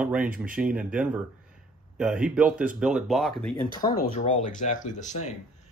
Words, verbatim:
range machine in Denver. Uh, he built this billet block, and the internals are all exactly the same.